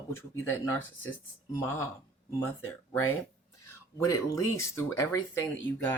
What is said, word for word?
which would be that narcissist's mom, mother, right, would at least through everything that you guys